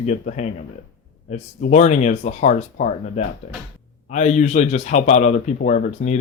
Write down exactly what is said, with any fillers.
to get the hang of it. It's learning is the hardest part in adapting. I usually just help out other people wherever it's needed.